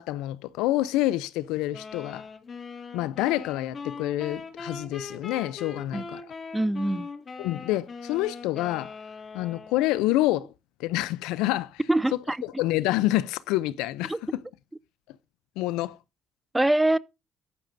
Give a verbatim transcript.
たものとかを整理してくれる人が、まあ誰かがやってくれるはずですよね。しょうがないから。うんうん。で、その人が、あの、これ売ろうってなったら、そこそこ値段がつくみたいなもの。えー、